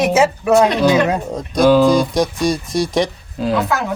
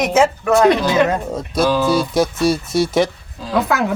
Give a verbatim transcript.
เจ็ดด้วยเจ็ดสี่เจ็ดสี่สี่เจ็ดมาฟัง